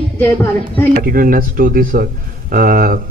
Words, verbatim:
Jai Bharat. Attitudinous to this uh,